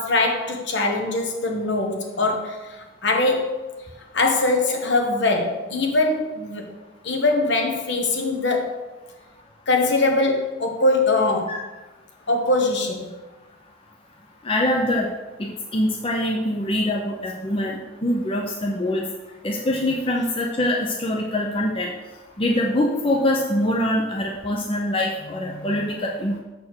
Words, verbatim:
afraid to challenge the notes or array asserts her well, even even when facing the considerable oppo- uh, opposition. I love that. It's inspiring to read about a woman who broke the molds, especially from such a historical content. Did the book focus more on her personal life or her political impact?